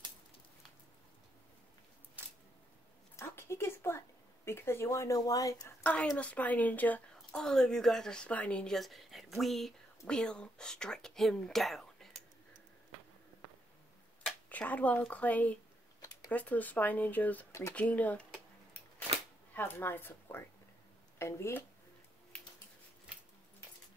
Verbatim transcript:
I'll kick his butt. Because you want to know why? I am a spy ninja. All of you guys are spy ninjas. And we will strike him down. Chadwell, Clay, rest of the spy ninjas, Regina, have my support. And we